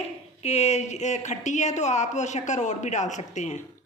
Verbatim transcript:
कि खट्टी है तो आप शक्कर और भी डाल सकते हैं।